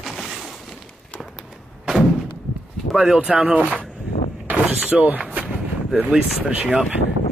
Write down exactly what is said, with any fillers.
By the old townhome, which is still at least finishing up.